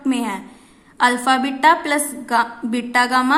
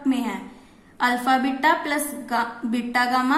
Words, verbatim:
में है, alpha beta plus beta gamma